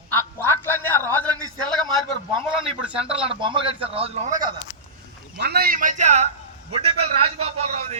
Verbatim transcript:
ఆ కోట్లన్నీ ఆ రాజులన్నీ సిల్లగా మారిపోయారు. బొమ్మలన్నీ ఇప్పుడు సెంటర్లో అంటే బొమ్మలు కట్టారు రాజులు, అవునా కదా? మొన్న ఈ మధ్య బొడ్డేపల్లి రాజగోపాలరావుది